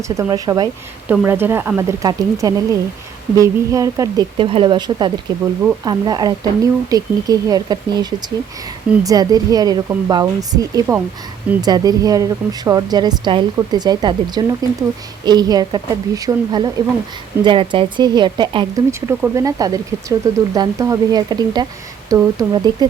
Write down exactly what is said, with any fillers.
আচ্ছা তোমরা সবাই তোমরা যারা আমাদের কাটিং চ্যানেলে বেবি হেয়ার কাট দেখতে ভালোবাসো তাদেরকে বলবো আমরা আর একটা নিউ টেকনিকে হেয়ার কাট নিয়ে এসেছি। যাদের হেয়ার এরকম বাউন্সি এবং যাদের হেয়ার এরকম শর্ট যারা স্টাইল করতে চায় তাদের জন্য কিন্তু এই হেয়ার কাটটা ভীষণ ভালো, এবং যারা চাইছে হেয়ারটা একদমই ছোট করবে না তাদের ক্ষেত্রেও তো দুর্দান্ত হবে হেয়ার কাটিংটা। তো তোমরা দেখতে